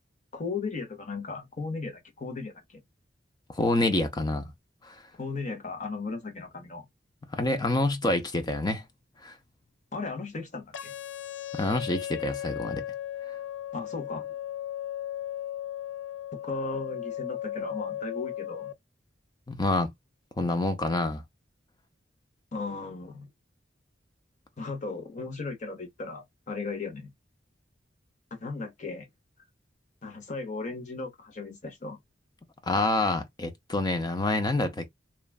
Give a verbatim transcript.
コーデリアとかなんか、コーネリアだっけコーデリアだっけコーネリアかな。コーネリアか、あの紫の髪の。あれ、あの人は生きてたよね。あれ、あの人生きたんだっけ？あの人生きてたよ、最後まで。あ、そうか。他、犠牲になったキャラ、まあ、だいぶ多いけど。まあ、こんなもんかな。うん。あと、面白いキャラで言ったら、あれがいるよね。あ、なんだっけ？あの、最後、オレンジ農家始めてた人。ああ、えっとね、名前なんだったっ